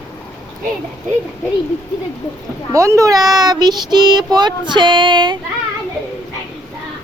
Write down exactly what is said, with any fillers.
বন্ধুরা বৃষ্টি পড়ছে।